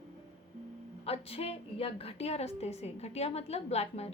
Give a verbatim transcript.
अच्छे या घटिया रास्ते से, घटिया मतलब ब्लैक मैजिक,